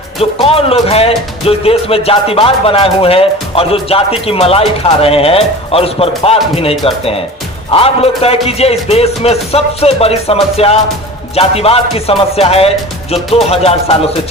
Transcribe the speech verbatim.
जो कौन लोग हैं जो इस देश में जातिवाद बनाए हुए हैं और जो जाति की मलाई खा रहे हैं और उस पर बात भी नहीं करते हैं। आप लोग तय कीजिए, इस देश में सबसे बड़ी समस्या जातिवाद की समस्या है जो दो हजार सालों से